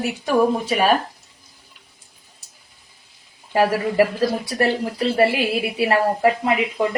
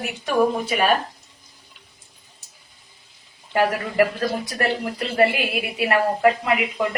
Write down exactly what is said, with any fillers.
ಇತ್ತು ಮುಚ್ಚಳ. ಯಾವ್ದಾದ್ರು ಡಬ್ಬದ ಮುಚ್ಚದಲ್ಲಿ ಮುಚ್ಚಳದಲ್ಲಿ ಈ ರೀತಿ ನಾವು ಕಟ್ ಮಾಡಿ ಇಟ್ಕೊಂಡ್ರೆ